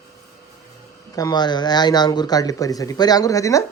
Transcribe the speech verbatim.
कमाल. आईनं अंगूर काढले परीसाठी. परी अंगूर खाती ना.